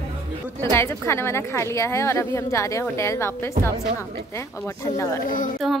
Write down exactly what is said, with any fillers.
तो गाइस अब खाना वाना खा लिया है और अभी हम जा रहे हैं होटल वापस, तो आपसे वहाँ मिलते हैं। और बहुत ठंडा हो रहा है तो हम